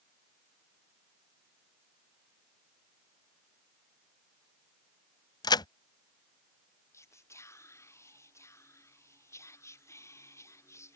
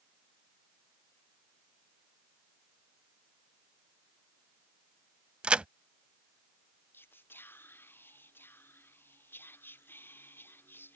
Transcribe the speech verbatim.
It's time. Judgment.